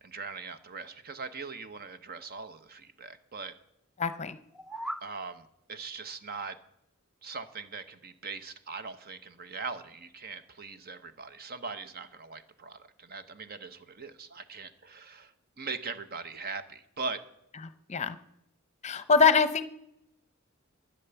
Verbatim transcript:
and drowning out the rest. Because ideally, you want to address all of the feedback, but Exactly. um, it's just not something that can be based. I don't think in reality you can't please everybody. Somebody's not going to like the product, and that I mean that is what it is. I can't make everybody happy, but Yeah. Yeah. Well, that I think